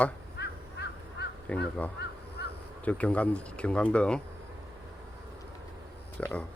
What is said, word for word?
땡겨가 저 경감 경강등 자